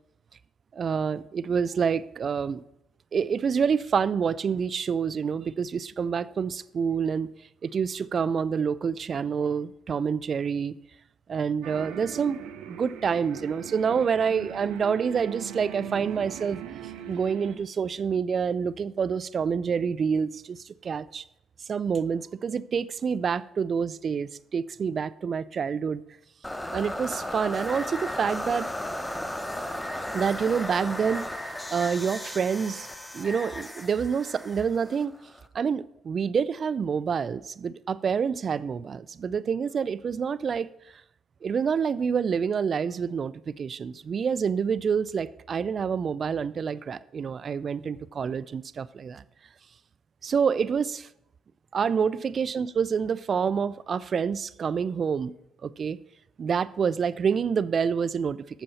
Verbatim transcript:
Uh, it was like um, it, it was really fun watching these shows, you know, because we used to come back from school and it used to come on the local channel, Tom and Jerry, and uh, there's some good times, you know. So now when I I'm nowadays, I just like I find myself going into social media and looking for those Tom and Jerry reels just to catch some moments, because it takes me back to those days, takes me back to my childhood, and it was fun. And also the fact that that you know back then, uh, your friends, you know, there was no su- there was nothing. I mean, we did have mobiles, but our parents had mobiles, but the thing is that it was not like it was not like we were living our lives with notifications. We as individuals, like, I didn't have a mobile until i gra- you know I went into college and stuff like that. So it was, our notifications was in the form of our friends coming home. Okay, that was like ringing the bell was a notification.